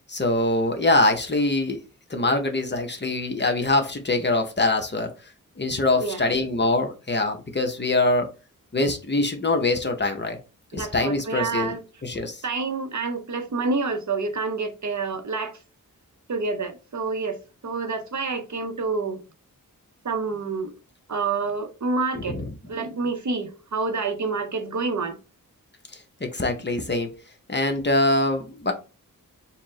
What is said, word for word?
So yeah, actually, the market is actually, yeah, we have to take care of that as well instead of Yeah, studying more. Yeah, because we are waste. We should not waste our time, right? It's that's time what. is precious. Yeah, Precious. time and plus money also. You can't get uh, lakhs together. So yes, so that's why I came to some uh, market. Let me see how the I T market's going on. Exactly same. And uh, but